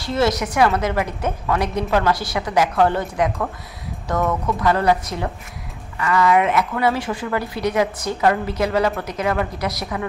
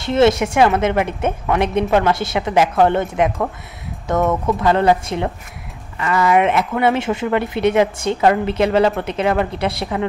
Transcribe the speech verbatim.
মাসিও এসেছে আমাদের বাড়িতে, অনেকদিন পর মাসির সাথে দেখা হলো, যে দেখো, তো খুব ভালো লাগছিল। আর এখন আমি শ্বশুরবাড়ি ফিরে যাচ্ছি, কারণ বিকেলবেলা প্রত্যেকের আবার গিটার শেখানো